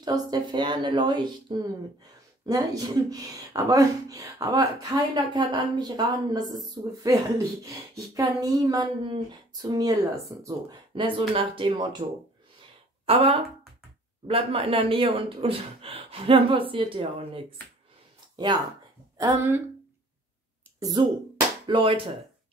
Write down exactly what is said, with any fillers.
aus der Ferne leuchten. Ne? Ich, aber, aber keiner kann an mich ran, das ist zu gefährlich. Ich kann niemanden zu mir lassen, so, ne? So nach dem Motto. Aber bleib mal in der Nähe und, und, und dann passiert ja auch nichts. Ja, ähm, so, Leute,